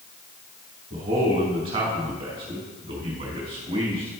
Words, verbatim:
The hole in the top of the basket, though he might have squeezed